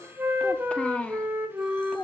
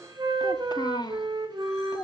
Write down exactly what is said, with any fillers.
Super.